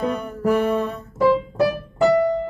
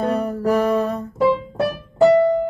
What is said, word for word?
la.